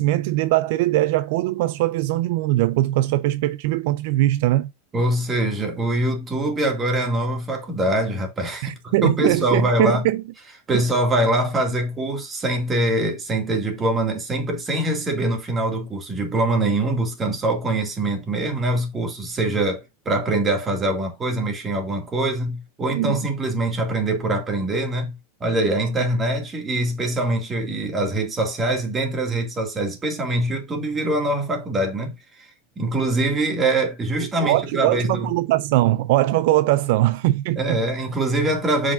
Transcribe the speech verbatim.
e debater ideias de acordo com a sua visão de mundo, de acordo com a sua perspectiva e ponto de vista, né? Ou seja, o YouTube agora é a nova faculdade, rapaz. Porque o pessoal vai lá, o pessoal vai lá fazer curso sem ter, sem ter diploma, ne- sem, sem receber no final do curso diploma nenhum, buscando só o conhecimento mesmo, né? Os cursos, seja para aprender a fazer alguma coisa, mexer em alguma coisa, ou então simplesmente aprender por aprender, né? Olha aí, a internet e especialmente e as redes sociais, e dentre as redes sociais, especialmente o YouTube, virou a nova faculdade, né? Inclusive, é justamente Ótima, através ótima do, colocação, ótima colocação. é, inclusive através